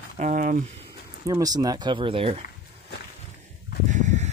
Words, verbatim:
Um, you're missing that cover there.